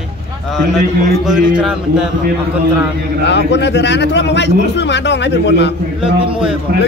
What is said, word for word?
Nơi của một bơi đi ra mình đem con trà. Con này từ ra nó cho mà vay của sư mà đong ấy từ một mà lên cái môi.